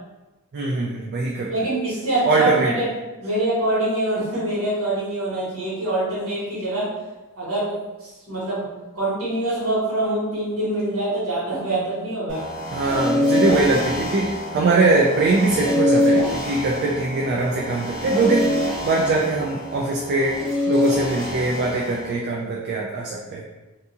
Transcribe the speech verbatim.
हुँ, हुँ, हुँ, वही करते लेकिन हैं, इससे अच्छा मेरे ऑल्टरनेट। मेरे अकॉर्डिंग ये होना मेरे अकॉर्डिंग ये होना चाहिए कि ऑल्टरनेट की जगह अगर स मतलब कंटीन्यूअस वर्क फ्रॉम होम तीन दिन मिल जाए तो ज़्यादा बेहतर नहीं होगा? हाँ, मुझे भी वही लगता है क्योंकि हमारे ब्रेन भी सेट हो जाता है कि घर पे तीन दिन आराम से काम करके दो दिन बाद जाके हम ऑफ़िस पे लोगों से मिलके, बातें करके, काम करके आ आ सकते हैं।